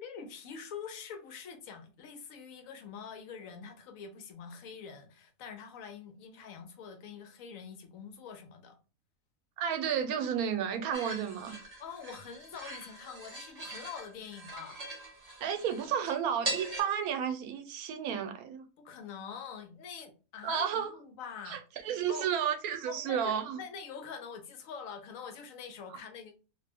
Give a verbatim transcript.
绿皮书是不是讲类似于一个什么一个人，他特别不喜欢黑人，但是他后来阴阴差阳错的跟一个黑人一起工作什么的？哎，对，就是那个，哎，看过对吗？哦，我很早以前看过，它是一部很老的电影了。哎，也不算很老，一八年还是一七年来的？不可能，那啊，啊，不吧？确实是哦，确实哦，是哦。那那有可能我记错了，可能我就是那时候看那个